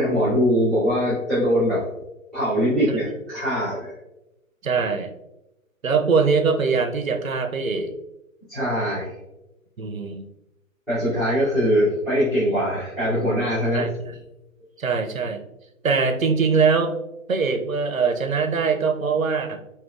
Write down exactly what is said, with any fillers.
หมอดูบอกว่าจะโดนแบบเผาลิบิกเนี่ยฆ่าใช่แล้วพวกนี้ก็พยายามที่จะฆ่าพระเอกใช่อืมแต่สุดท้ายก็คือพระเอกเก่งกว่ากลายเป็นหัวหน้าซะงั้นใช่ใช่แต่จริงๆแล้วพระเอกเมื่อเออชนะได้ก็เพราะว่า